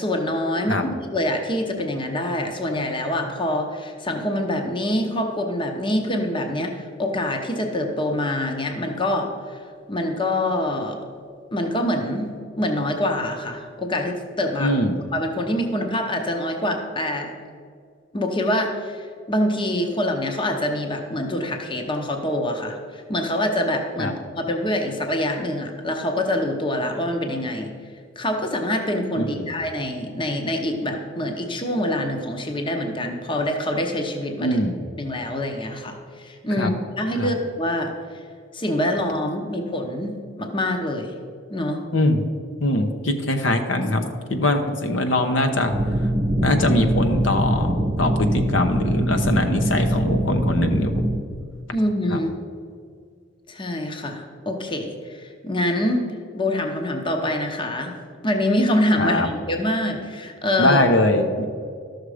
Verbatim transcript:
ส่วนน้อยครมัากบ ๆเลยอะที่จะเป็นอย่างงั้นได้อะ ส่วนใหญ่แล้วอะพอสังคมเป็นแบบนี้ ครอบครัวเป็นแบบนี้ เพื่อนเป็นแบบเนี้ย โอกาสที่จะเติบโตมา อย่างเงี้ย มันก็ มันก็ มันก็เหมือน เหมือนน้อยกว่าอะค่ะ โอกาสที่จะเติบอืมา ม มาเป็นคนที่มีคุณภาพอาจจะน้อยกว่า แต่หมวกคิดว่า บางทีคนเหล่าเนี้ยเขาอาจจะมีแบบเหมือนจุดหักเหตอนเขาโตอะค่ะ เหมือนเขาอาจจะแบบ เหมครืับ อมาเป็นผู้ใหญ่อีกสักระยะหนึ่งอะ แล้วเขาก็จะรู้ตัวแล้วว่ามันเป็นยังไง เขาก็สามารถเป็นคอืนดีได้ม ใน ใน ในอีกแบบ เหมือนอีกช่วงเวลาหนึ่งของชีวิตได้เหมือนกัน พอได้ เขาได้ใช้ชีวิตอมาถึงหนึ่งม แล้ว อะไรอย่างเงี้ยค่ะ อืม ครับ ถ้าให้เลือก ครับ ว่า สิ่งแวดล้อมมีผลมาก ๆ เลยเนาะ อืม อืม คิดคล้าย ๆ กันครับ คิดว่าสิ่งแวดล้อมน่าจะ น่าจะมีผลต่อ ต่อพฤติกรรม หรือลักษณะนิสัยของบุคคลคนหนึ่งอยู่ อือฮึ ครับ ใช่ค่ะ โอเค งั้นโบถามคำถามต่อไปนะคะ วันนี้มีคำถาม ครมาัถาม บ เยอะมาก เอ่อ ได้เลย